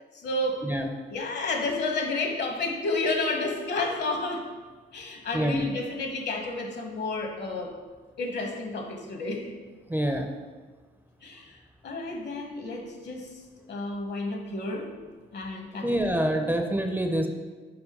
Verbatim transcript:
So, Yeah. yeah, this was a great topic to, you know, discuss on. And Yeah. we'll definitely catch up with some more uh, interesting topics today. Yeah. All right, then let's just uh, wind up here and catch up with. Yeah. Definitely this